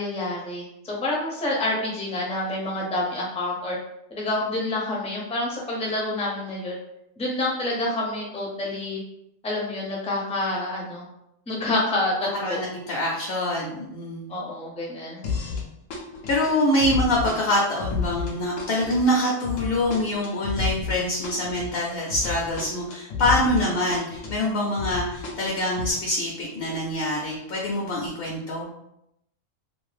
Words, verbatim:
nangyayari. So, parang sa R P G nga na may mga dummy account or talagang dun lang kami yung parang sa paglalaro namin na yun, dun lang talaga kami totally, alam mo yun, nagkaka-ano, Nagkakaroon nagkakatagpo. ng interaction, mm. Oo, ganyan. Pero may mga pagkakataon bang na talagang nakatulong yung online friends mo sa mental health struggles mo? Paano naman? Meron bang mga talagang specific na nangyari? Puwede mo bang ikuwento?